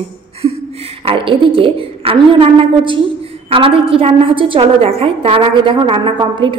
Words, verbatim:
আর এদিকে আমিও রান্না করছি। আমাদের কি রান্না হচ্ছে চলো দেখাই। তার আগে দেখো রান্না কমপ্লিট